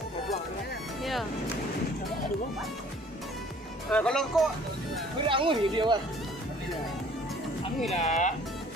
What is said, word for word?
Iya. Nah, kalau kok beranggur dia mah. Anggur lah.